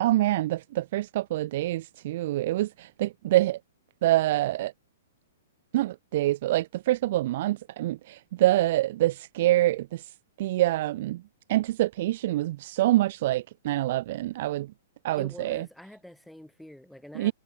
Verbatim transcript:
Oh man, the the first couple of days too. It was the the the not the days, but like the first couple of months. I mean, the the scare, this the um anticipation was so much like nine eleven. I would I It would say. was. I had that same fear. Like, and I had